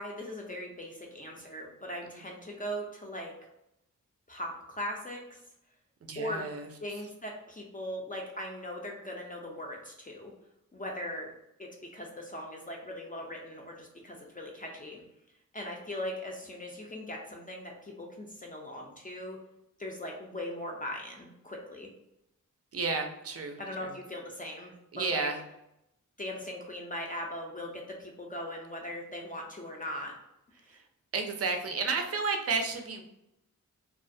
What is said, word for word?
I, this is a very basic answer, but I tend to go to like pop classics or Yes. things that people like I know they're gonna know the words to, whether it's because the song is like really well written or just because it's really catchy. And I feel like as soon as you can get something that people can sing along to, there's like way more buy-in quickly. Yeah, true, I don't know if true. you feel the same, but like Yeah. Dancing Queen by ABBA will get the people going whether they want to or not. Exactly, and I feel like that should be